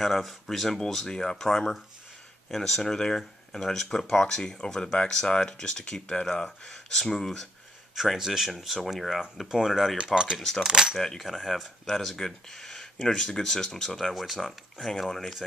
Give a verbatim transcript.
kind of resembles the uh, primer in the center there, and then I just put epoxy over the back side just to keep that uh, smooth transition, so when you're uh, pulling it out of your pocket and stuff like that, you kind of have that as a good, you know, just a good system, so that way it's not hanging on anything.